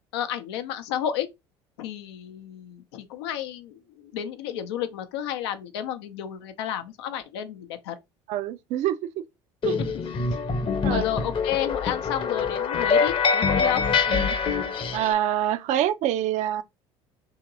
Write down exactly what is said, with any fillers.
Ờ, ảnh lên mạng xã hội ấy, thì thì cũng hay đến những cái địa điểm du lịch mà cứ hay làm những cái mà nhiều người ta làm xong up ảnh lên thì đẹp thật. Ừ. Rồi rồi, ok, Hội An xong rồi đến Huế đi, đến Huế đi không? À, Huế thì